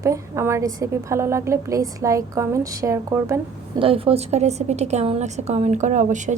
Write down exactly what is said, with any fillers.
আমার রেসিপি ভালো লাগলে প্লিজ লাইক কমেন্ট শেয়ার করবেন। দই ফুচকা রেসিপিটি কেমন লাগছে কমেন্ট করে অবশ্যই